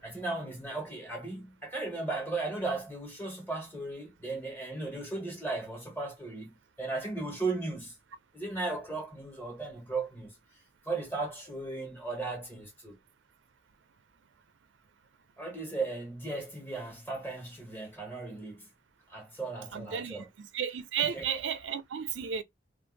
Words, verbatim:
I think that one is nice. Okay, Abby, I can't remember because I know that they will show Super Story, then they, and no, they will show this live on Super Story. Then I think they will show news. Is it nine o'clock news or ten o'clock news? Before they start showing other things too. All these uh, D S T V and StarTimes children cannot relate at all, at I'm all, at telling you, all. it's, A- it's A- A- A- N T A.